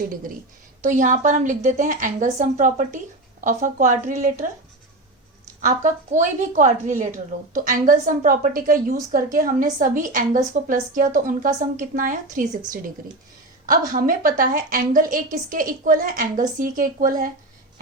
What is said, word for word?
Degree. तो यहाँ पर हम लिख देते हैं angle sum property of a quadrilateral. आपका कोई भी क्वाड्रिलेटरल हो तो एंगल सम प्रॉपर्टी का यूज करके हमने सभी एंगल्स को प्लस किया तो उनका सम कितना आया, थ्री सिक्सटी डिग्री। अब हमें पता है एंगल ए किसके इक्वल है, एंगल सी के इक्वल है।